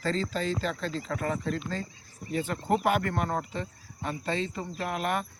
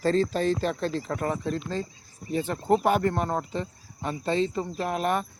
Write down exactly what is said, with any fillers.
तरी ताई त्या कधी कटाळा करीत नाहीत, याचा खूप अभिमान वाटतं. आणि ताई तुमच्याला